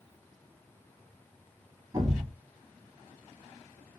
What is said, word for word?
(no speech)